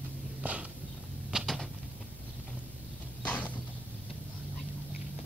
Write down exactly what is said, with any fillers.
(no speech)